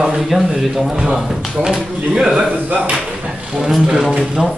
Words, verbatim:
Le gain, mais j'étais en mangeant. Comment du coup il est mieux la vague de ce bar. Pour le nombre que l'on met dedans.